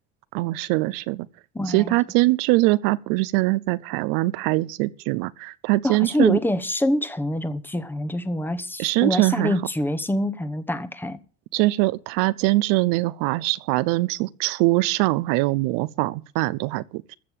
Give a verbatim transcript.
哦，是的，是的。其实他监制就是他不是现在在台湾拍一些剧嘛，他就好监制像有一点深沉那种剧，好像就是我要深我要下定沉还好，决心才能打开。就是他监制的那个华华灯初初上还有模仿犯都还不错。